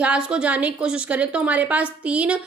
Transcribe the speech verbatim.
अभ्यास को जानने की कोशिश करें तो हमारे पास तीन